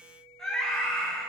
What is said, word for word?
(no speech)